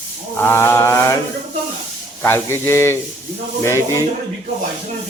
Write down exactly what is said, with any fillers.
আর কালকে যে মেয়েটি